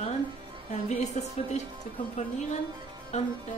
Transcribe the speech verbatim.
Wie ist das für dich zu komponieren? Und, äh,